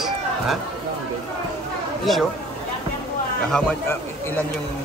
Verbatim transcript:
Ha? Sure? How much, uh, ilan yung